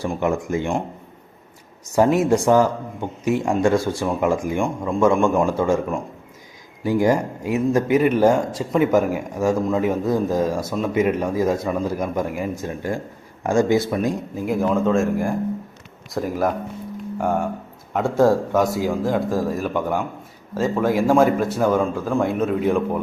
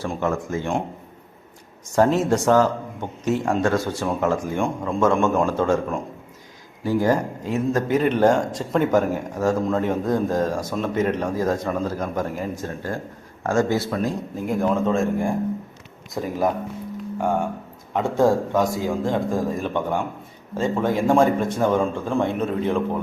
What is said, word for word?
சூட்சும காலத்துலேயும் சனி தசா புக்தி அந்தர சூட்சும காலத்துலேயும் ரொம்ப ரொம்ப கவனத்தோடு இருக்கணும். நீங்கள் இந்த பீரியடில் செக் பண்ணி பாருங்கள். அதாவது முன்னாடி வந்து இந்த சொன்ன பீரியடில் வந்து ஏதாச்சும் நடந்திருக்கான்னு பாருங்கள் இன்சிடெண்ட்டு. அதை பேஸ் பண்ணி நீங்கள் கவனத்தோடு இருங்க, சரிங்களா? அடுத்த ராசியை வந்து அடுத்த இதில் பார்க்கலாம். அதே போல் எந்த மாதிரி பிரச்சனை வரும்ன்றது நம்ம இன்னொரு வீடியோவில் போகலாம்.